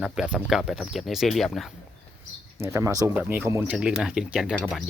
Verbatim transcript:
นะแปดสามเก้าแปดสามเจ็ดในเสื้อเรียบนะเนี่ยถ้ามาทรงแบบนี้ข้อมูลเชิงลึกนะกินแกนกากบาท